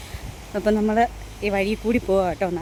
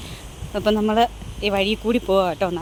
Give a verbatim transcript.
അപ്പം നമ്മൾ ഈ വഴി കൂടി പോകാം കേട്ടോ.